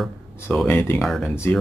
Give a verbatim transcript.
So anything other than zero